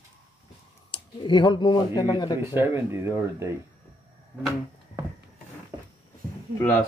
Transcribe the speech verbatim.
I-hold mo man ka lang. three seventy the other day. Mm. Plus